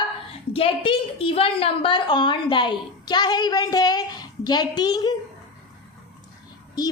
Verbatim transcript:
Getting even number on die. क्या है event है? गेटिंग